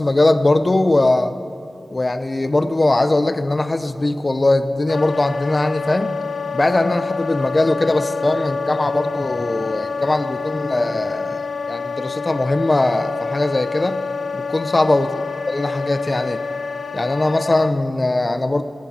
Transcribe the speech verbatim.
مجالك برضو و... ويعني برضو عايز اقول لك ان انا حاسس بيك والله. الدنيا برضو عندنا يعني فاهم، بعيد عن ان انا حابب المجال وكده، بس فاهم الجامعة برضو، الجامعة اللي بيكون آه، يعني دراستها مهمة في حاجة زي كده بتكون صعبة وتطلع لنا حاجات يعني. يعني انا مثلا آه، انا برضو